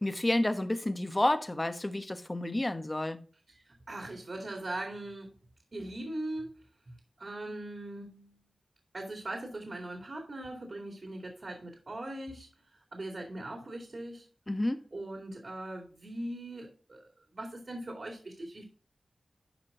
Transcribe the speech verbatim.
Mir fehlen da so 'n bisschen die Worte, weißt du, wie ich das formulieren soll? Ach, ich würde ja sagen: „Ihr Lieben, ähm, also, ich weiß jetzt, durch meinen neuen Partner verbringe ich weniger Zeit mit euch, aber ihr seid mir auch wichtig. Mhm. Und, äh, wie äh, was ist denn für euch wichtig? Wie